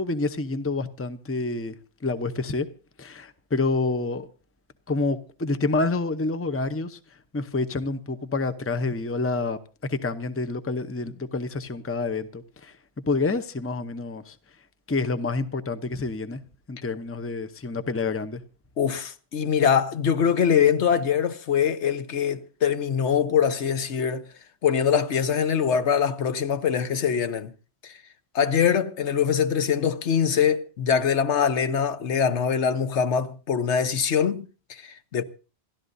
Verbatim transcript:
venía siguiendo bastante la U F C, pero como el tema de, lo- de los horarios me fue echando un poco para atrás debido a, la, a que cambian de, local- de localización cada evento. ¿Me podrías decir más o menos qué es lo más importante que se viene en términos de si una pelea grande? Uf, y mira, yo creo que el evento de ayer fue el que terminó, por así decir, poniendo las piezas en el lugar para las próximas peleas que se vienen. Ayer, en el U F C trescientos quince, Jack de la Madalena le ganó a Belal Muhammad por una decisión. De-